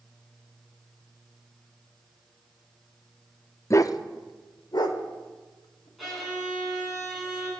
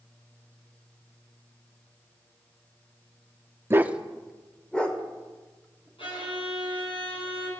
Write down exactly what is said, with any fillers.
(no speech)